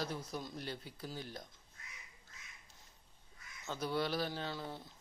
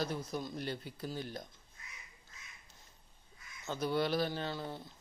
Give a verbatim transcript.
ദിവസം ലഭിക്കുന്നില്ല. അതുപോലെ തന്നെയാണ്